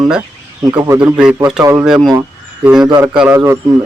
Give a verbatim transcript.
ఇంకా పొద్దున బ్రేక్ఫాస్ట్ అవ్వలేదేమో, ఏమీ దొరక అలా చూస్తుంది.